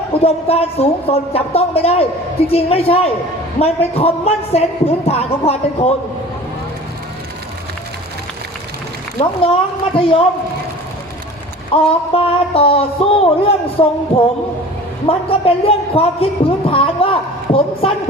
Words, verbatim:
อุดมการณ์สูงส่งจับต้องไม่ได้จริงๆไม่ใช่มันเป็นคอมมอนเซนส์พื้นฐานของความเป็นคนน้องๆมัธยมออกมาต่อสู้เรื่องทรงผมมันก็เป็นเรื่องความคิดพื้นฐานว่าผมสั้น